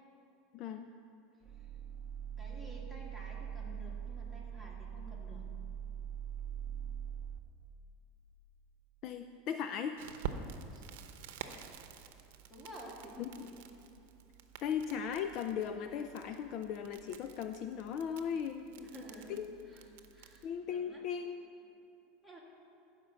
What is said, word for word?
Vâng. Cái gì tay trái thì cầm được nhưng mà tay phải thì không cầm được? Tay tay phải. Đúng rồi. Đúng. Tay trái cầm được mà tay phải không cầm được là chỉ có cầm chính nó thôi. Tinh tinh tinh.